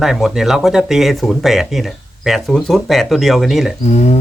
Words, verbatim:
ได้หมดเนี่ยเราก็จะตีไอ้ศูนย์แปดนี่แหละแปดศูนย์ศูนย์แปดตัวเดียวกันนี่แหละ